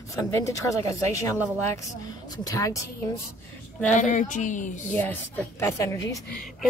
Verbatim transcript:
some vintage cards like a Zacian Level X, some tag teams, energies. Yes, the best energies.